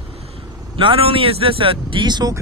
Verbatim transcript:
Not only is this a diesel